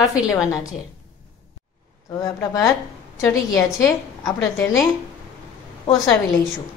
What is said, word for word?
બાફી લેવાના છે। તો હવે આપણા ભાત ચડી ગયા છે, આપણે તેને ઓસાવી લઈશું।